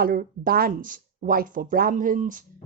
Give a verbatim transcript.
color bands, white for Brahmins,